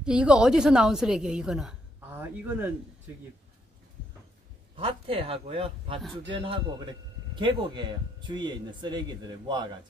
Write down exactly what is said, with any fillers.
이거 어디서 나온 쓰레기예요, 이거는? 아, 이거는 저기 밭에 하고요. 밭 주변하고 그래 계곡에 주위에 있는 쓰레기들을 모아가지고